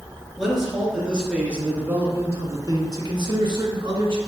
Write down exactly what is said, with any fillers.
Let us halt at this phase of the development of the fleet to consider certain other